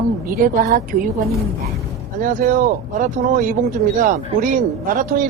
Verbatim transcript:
미래과학교육원입니다. 안녕하세요. 마라토너 이봉주입니다. 우린 마라톤이